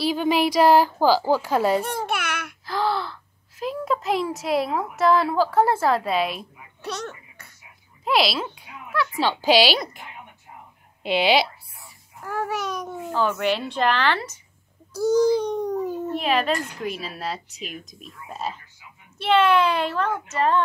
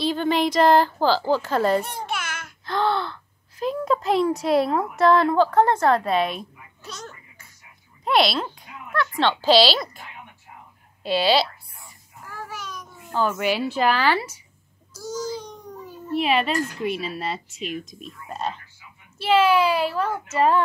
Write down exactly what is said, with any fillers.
Eva made a, what, what colours? Finger. Oh, finger painting. Well done. What colours are they? Pink. Pink? That's not pink. It's orange. Orange and? Green. Yeah, there's green in there too, to be fair. Yay, well done.